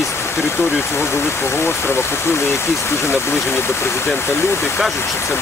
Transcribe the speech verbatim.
Територію цього великого острова купили якісь дуже наближені до президента люди. Кажуть, що це